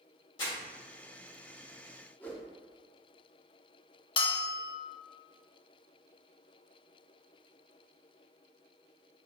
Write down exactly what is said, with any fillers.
(no speech)